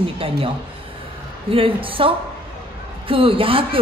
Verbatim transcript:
그러니까요. 그래서 그 약